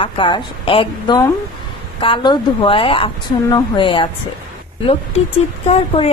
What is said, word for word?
আকাশ একদম কালো ধোঁয়ায় আচ্ছন্ন হয়ে আছে। লোকটি চিৎকার করে